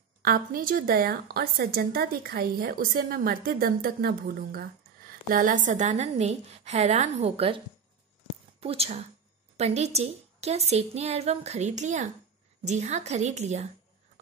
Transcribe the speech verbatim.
आपने जो दया और सज्जनता दिखाई है उसे मैं मरते दम तक न भूलूंगा। लाला सदानंद ने हैरान होकर पूछा, पंडित जी क्या सेठ ने एल्बम खरीद लिया? जी हाँ, खरीद लिया।